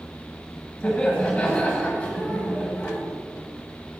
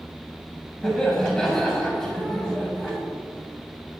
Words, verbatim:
(no speech)